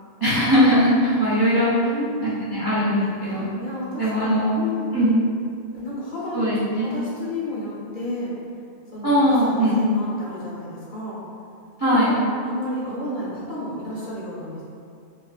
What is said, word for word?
ま、色々なんかね、あるんですけど、でもあ確かに、うのうん。ん。なんか肌そうですね。肌質にもよって、そのパああ、うん。サパサ感ってあるじゃないですか。あはい。れがあんまり合わない方もいらっしゃるようなんですか？